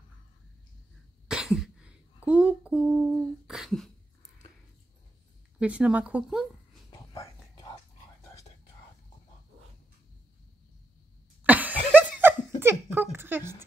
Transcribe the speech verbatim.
Kuckuck. Willst du noch mal gucken? Guck mal in den Garten rein, da ist der Garten, guck mal. Der guckt richtig.